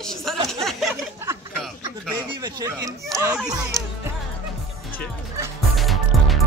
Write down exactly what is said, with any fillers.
The baby of a chicken, eggs. Chick.